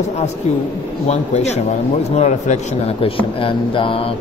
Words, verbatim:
I'll ask you one question, yeah. It's more a reflection than a question, and uh,